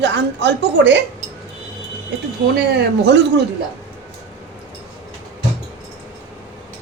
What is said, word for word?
অল্প করে একটু ধনে হলুদ গুঁড়ো দিলাম,